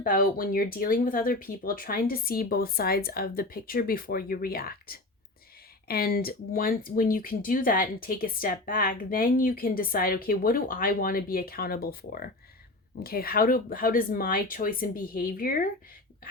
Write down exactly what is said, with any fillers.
about when you're dealing with other people, trying to see both sides of the picture before you react. And once when you can do that and take a step back, then you can decide, okay, what do I want to be accountable for? Okay, how do how does my choice in behavior,